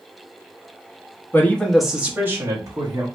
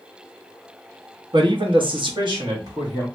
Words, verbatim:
But even the suspicion had put him